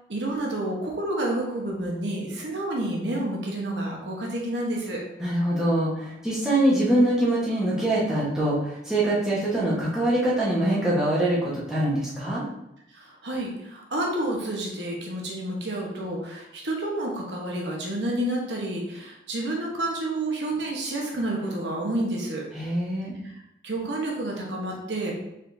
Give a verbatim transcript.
色など心が動く部分に素直に目を向けるのが効果的なんです。なるほど。実際に自分の気持ちに向き合えた後、生活や人との関わり方にも変化が現れることってあるんですか？はい。アートを通じて気持ちに向き合うと、人との関わりが柔軟になったり、自分の感情を表現しやすくなることが多いんです。へえ。共感力が高まって、